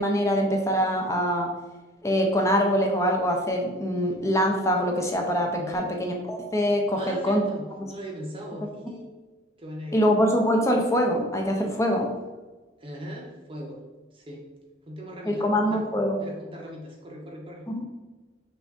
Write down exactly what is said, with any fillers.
manera de empezar a, a eh, con árboles o algo, hacer mm, lanzas o lo que sea para pescar pequeños peces, coger conchas, y luego, por supuesto, el fuego, hay que hacer fuego, el comando fuego. Ujú.